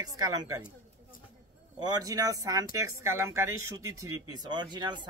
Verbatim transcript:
Kalamkari, original Suntex Kalamkari Suti three piece, original